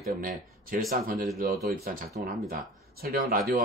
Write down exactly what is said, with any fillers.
때문에 제일 싼 건조기도 또 일단 작동을 합니다. 설령 라디오